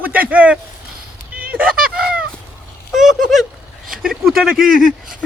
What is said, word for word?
কোথায় কোথায় নাকি